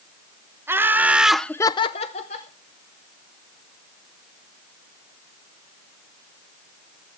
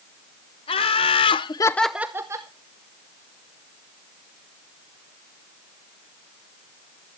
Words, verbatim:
Ah!